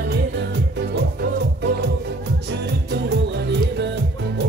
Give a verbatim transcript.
(no speech)